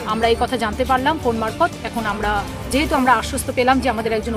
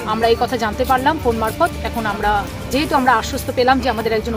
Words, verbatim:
আমরা এই কথা জানতে পারলাম ফোন মারফত। এখন আমরা যেহেতু আমরা আশ্বস্ত পেলাম যে আমাদের একজন